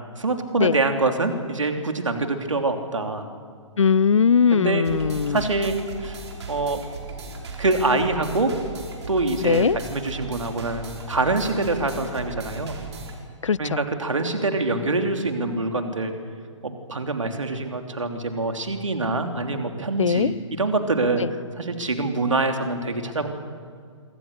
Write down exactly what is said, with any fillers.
스마트폰에 네. 대한 것은 이제 굳이 남겨둘 필요가 없다. 근데 음. 사실 어 그 아이하고 또 이제 네. 말씀해 주신 분하고는 다른 시대를 살던 사람이잖아요. 그렇죠. 그러니까 그 다른 시대를 연결해 줄 수 있는 물건들, 어 방금 말씀해 주신 것처럼 이제 뭐 씨디나 아니면 뭐 편지 네. 이런 것들은 네. 사실 지금 문화에서는 되게 찾아